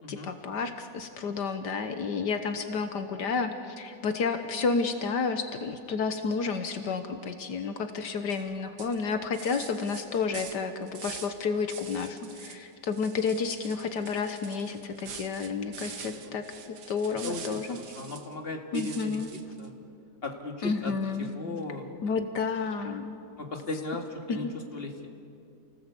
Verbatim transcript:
Типа Мгм. парк с с прудом, да, и я там с ребенком гуляю. Вот я всё мечтаю, что туда с мужем и с ребенком пойти. Но как-то всё время не находим. Но я бы хотела, чтобы у нас тоже это как бы вошло в привычку в нашу. Чтобы мы периодически, ну, хотя бы раз в месяц это делали. Мне кажется, это так Это здорово очень тоже. хорошо. Оно помогает Мгм. перезарядиться, отключить от Мгм. всего. Вот да. Мы последний раз чуть ли не Мгм. чувствовали си